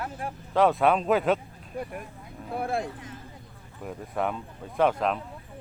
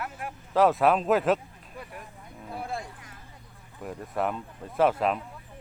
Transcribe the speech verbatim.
เจ้าสามกล้วยถึกก็ได้เปิดไปสามไปเจ้าสาม